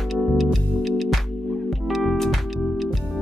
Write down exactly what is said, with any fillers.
(no speech)